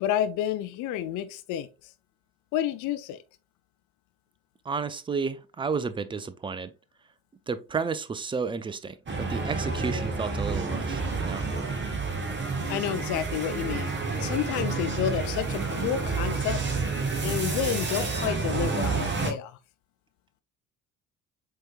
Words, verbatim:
but I've been hearing mixed things. What did you think? Honestly, I was a bit disappointed. The premise was so interesting, but the execution felt a little rushed. You know? I know exactly what you mean. Sometimes they build up such a cool concept and then don't quite deliver on the payoff.